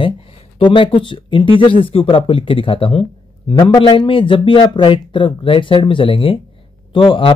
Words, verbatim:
तो मैं कुछ इंटीजर्स इसके ऊपर आपको लिख के दिखाता हूं। नंबर लाइन में जब भी आप राइट तरफ राइट साइड में चलेंगे तो आप